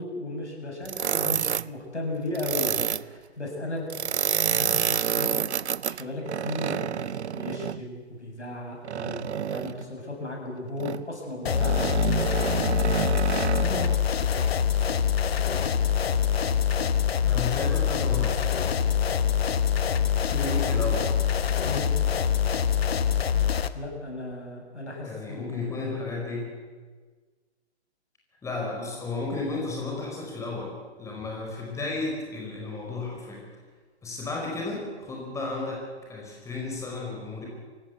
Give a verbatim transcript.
ومش بشجع ومش مهتم بيه قوي، بس انا كمان بيشتم وبيزعق وبيعمل تصرفات مع الجمهور اصلا. لا انا انا حاسس يعني ممكن يكون الحاجات دي، لا لا بص، هو ممكن يكون التصرفات دي حصلت في الأول لما في بداية ال- الموضوع حرفيا، بس بعد كده خد بقى عندك عشرين سنة من الجمهور